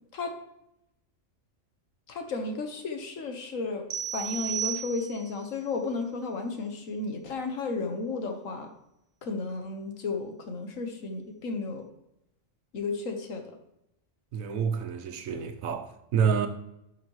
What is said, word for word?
它它整一个叙事是反映了一个社会现象，所以说我不能说它完全虚拟，但是它的人物的话，可能就可能是虚拟，并没有一个确切的。人物可能是虚拟。好，那